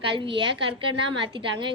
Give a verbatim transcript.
கல்வியை கற்கண்டா மாற்றிட்டாங்க.